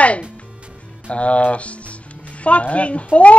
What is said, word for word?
Uh, Fucking uh, whore!